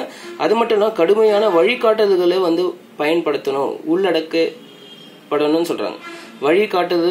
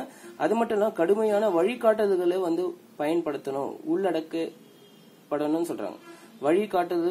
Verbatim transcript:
அது மட்டும் இல்லாமல் கடுமையான வழிகாட்டுதல்களை வந்து பயன்படுத்தணும், உள்ளடக்கப்படணும்னு சொல்றாங்க. வழிகாட்டுதல்